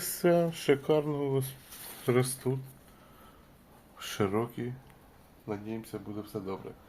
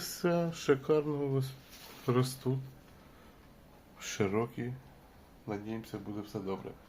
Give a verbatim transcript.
Все шикарно ростуть, широкі. Надіємося, буде все добре.